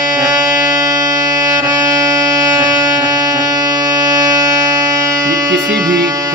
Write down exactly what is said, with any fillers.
किसी भी